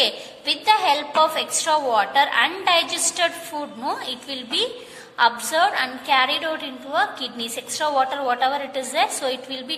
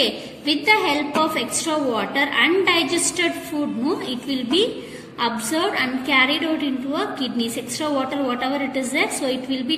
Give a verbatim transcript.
With the help of extra water, undigested food, no, it will be absorbed and carried out into our kidneys. Extra water, whatever it is there, so it will be